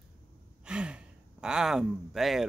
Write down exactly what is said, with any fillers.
I'm bad